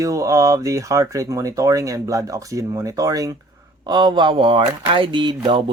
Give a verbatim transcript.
of the heart rate monitoring and blood oxygen monitoring of our I D double